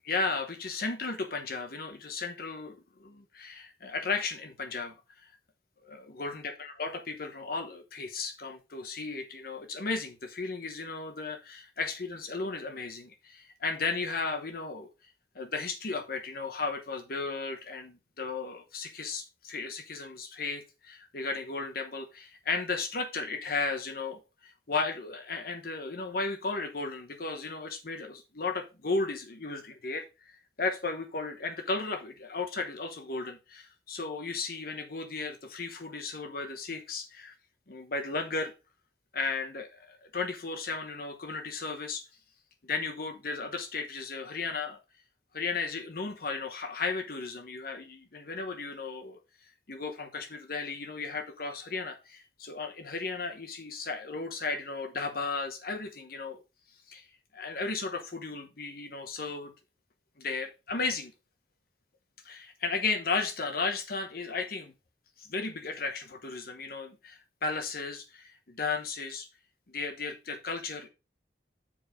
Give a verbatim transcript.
Yeah, which is central to Punjab. You know, it is central um, attraction in Punjab. Uh, Golden Temple. A lot of people from all faiths come to see it. You know, it's amazing. The feeling is, you know, the experience alone is amazing, and then you have, you know, uh, the history of it. You know how it was built and the Sikhis, Sikhism's faith regarding Golden Temple and the structure it has. You know why it- and uh, you know why we call it golden, because you know it's made a lot of gold is used in there. That's why we call it, and the color of it outside is also golden. So you see when you go there, the free food is served by the Sikhs, mm, by the langar, and twenty four seven, you know, community service. Then you go, there's other state which is uh, Haryana. Haryana is known for, you know, hi- highway tourism. You have you- when- whenever you know you go from Kashmir to Delhi, you know you have to cross Haryana. So on, in Haryana, you see si- roadside, you know, dhabas, everything, you know, and every sort of food you will be, you know, served there. Amazing. And again, Rajasthan. Rajasthan is, I think, very big attraction for tourism. You know, palaces, dances, their their their culture.